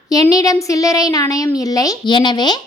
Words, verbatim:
என்னிடம் சில்லறை நாணயம் இல்லை, எனவே